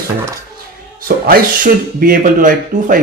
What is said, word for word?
So I should be able to write two five